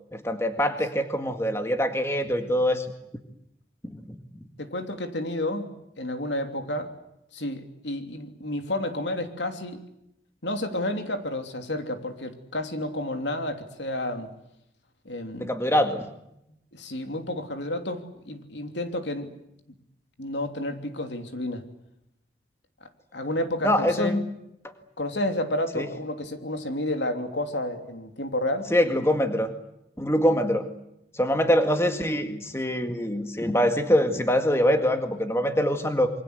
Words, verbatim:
Bastante partes que es como de la dieta keto y todo eso. Te cuento que he tenido en alguna época, sí, y, y mi forma de comer es casi, no cetogénica, pero se acerca, porque casi no como nada que sea... De Eh, carbohidratos. sí, muy pocos carbohidratos y intento que no tener picos de insulina. A- Alguna época No, eso, crucé, ¿conoces ese aparato? sí. Uno que se, uno se mide la glucosa en tiempo real. Sí, el glucómetro. Un glucómetro. Normalmente, no sé si, si, si padeciste, si padeces de diabetes o algo, porque normalmente lo usan los,